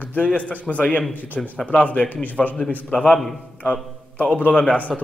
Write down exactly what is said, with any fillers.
Gdy jesteśmy zajęci czymś naprawdę, jakimiś ważnymi sprawami, a ta obrona miasta to